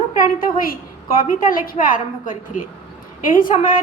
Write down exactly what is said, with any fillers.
ପ୍ରାଣିତ ହୋଇ କବିତା ଲେଖିବା ଆରମ୍ଭ କରିଥିଲେ। ଏହି ସମୟରେ